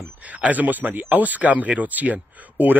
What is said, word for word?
Also muss man die Ausgaben reduzieren oder